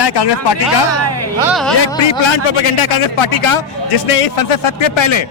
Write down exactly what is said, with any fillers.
Congress party का ये एक pre plan propaganda Congress party का, जिसने इस संसद सत्र के पहले